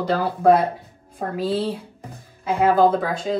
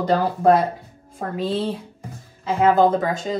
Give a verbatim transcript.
Don't, but for me, I have all the brushes.